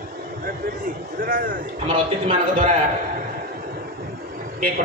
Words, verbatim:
आम अतिथि मान द्वारा